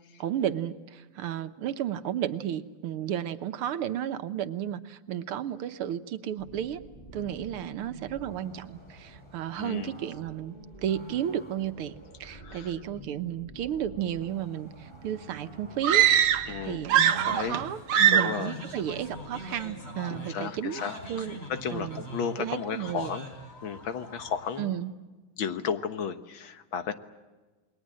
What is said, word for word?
Ổn định, ờ, nói chung là ổn định thì, ừm, giờ này cũng khó để nói là ổn định, nhưng mà mình có một cái sự chi tiêu hợp lý á, tôi nghĩ là nó sẽ rất là quan trọng, ờ, hơn cái chuyện Ừm. là mình ti kiếm được bao nhiêu tiền. Tại vì câu chuyện mình kiếm được nhiều nhưng mà mình tiêu xài phung phí á, Ừm, thì, ừm, cũng đồng ý, khó, đúng mình cũng rồi. rất là dễ gặp khó khăn, ờ, Chính về tài xác, chính chính á, xác. tôi Nói chung là ừm, cũng luôn tôi phải có thấy một có cái người vậy. khoản ừm, phải có một cái khoản Ừm. dự trù trong người. Và bên